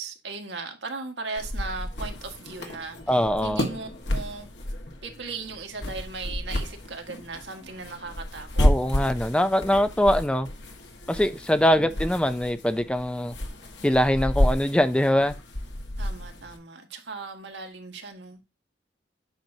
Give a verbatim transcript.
Ayun nga, parang parehas na point of view na Oo. hindi mo pipiliin yung isa dahil may naisip ka agad na something na nakakatakot. Oo nga 'no, nakaka nakakatuwa 'no? Kasi sa dagat din naman may puwede kang hilahin ng kung ano diyan, 'di ba? Tama, tama, 'tsaka malalim siya 'no?